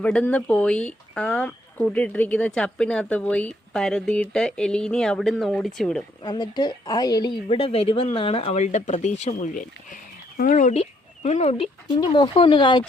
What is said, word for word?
അവിടുന്ന് പോയി ആ കൂട്ടിയിട്ടിരിക്കുന്ന ചപ്പിനകത്ത് പോയി പരതിയിട്ട് എലീനെ അവിടുന്ന് ഓടിച്ചു വിടും. എന്നിട്ട് ആ എലി ഇവിടെ വരുമെന്നാണ് അവളുടെ പ്രതീക്ഷ മുഴുവൻ. അങ്ങോടി അങ്ങോടി നിൻ്റെ മുഖം ഒന്ന് കാഴ്ച